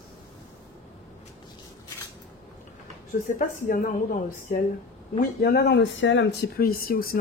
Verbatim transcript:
Je sais pas s'il y en a en haut dans le ciel. Oui, il y en a dans le ciel, un petit peu ici ou sinon.